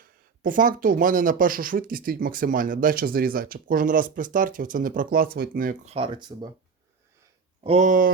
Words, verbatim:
По факту в мене на першу швидкість стоїть максимальна, далі зарізати, щоб кожен раз при старті оце не проклацувати, не харить себе. О,